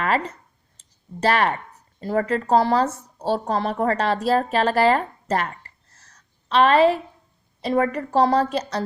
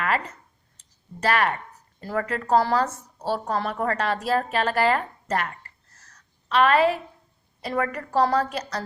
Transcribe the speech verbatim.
add that, inverted commas और comma को हटा दिया, क्या लगाया that. I inverted comma के